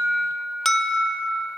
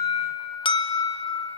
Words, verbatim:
(no speech)